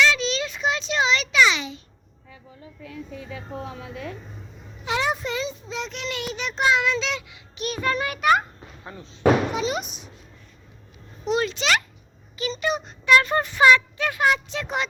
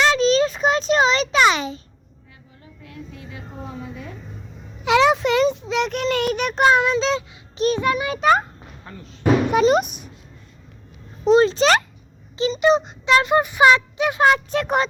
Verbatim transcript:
Reels করছি ওইটাই। হ্যাঁ বলো फ्रेंड्स, এই দেখো আমাদের। হ্যালো फ्रेंड्स, দেখেন এই দেখো আমাদের কি জানো এটা? ফানুস। ফানুস উড়ছে কিন্তু তারপর ফাটছে ফাটছে কত